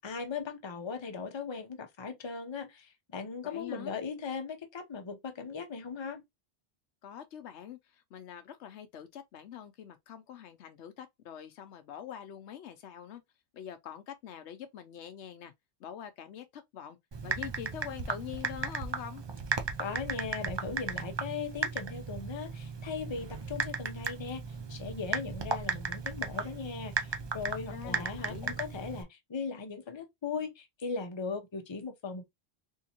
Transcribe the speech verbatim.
Ai mới bắt đầu á, thay đổi thói quen cũng gặp phải hết trơn á. Bạn có Vậy muốn mình hả? gợi ý thêm mấy cái cách mà vượt qua cảm giác này hông ha? Có chứ bạn, mình là rất là hay tự trách bản thân khi mà không có hoàn thành thử thách rồi xong rồi bỏ qua luôn mấy ngày sau đó. Bây giờ còn cách nào để giúp mình nhẹ nhàng nè, bỏ qua cảm giác thất vọng và duy trì thói quen tự nhiên đó hơn không? Có nha, bạn thử nhìn lại cái tiến trình theo tuần á, thay vì tập trung theo từng ngày nè, sẽ dễ nhận ra là mình vẫn tiến bộ đó nha. Rồi hoặc Ra là là hả, vậy. cũng có thể là ghi lại những khoảnh khắc vui khi làm được dù chỉ một phần